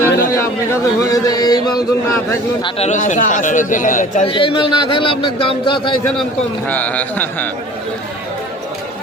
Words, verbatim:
আপনার কাছে এই মাল তো না থাকলে এই মাল না থাকলে আপনার দাম যা চাইছেন আমি কম।